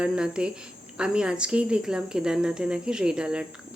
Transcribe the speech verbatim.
কেদারনাথে আমি আজকেই দেখলাম কেদারনাথে নাকি রেড অ্যালার্ট